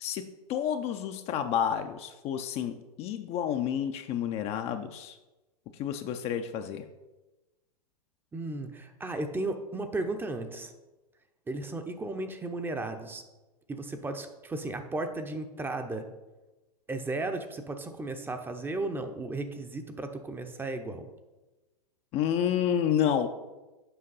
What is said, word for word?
Se todos os trabalhos fossem igualmente remunerados, o que você gostaria de fazer? Hum. Ah, eu tenho uma pergunta antes. Eles são igualmente remunerados. E você pode, tipo assim, a porta de entrada é zero? Tipo, você pode só começar a fazer ou não? O requisito para tu começar é igual? Hum, não.